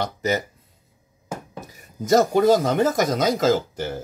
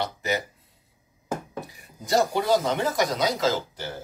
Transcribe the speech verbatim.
あって、じゃあこれは滑らかじゃないんかよって